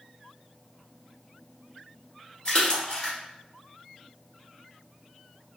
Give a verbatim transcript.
(no speech)